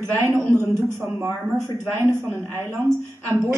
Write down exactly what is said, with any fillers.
verdwijnen onder een doek van marmer, verdwijnen van een eiland, aan boord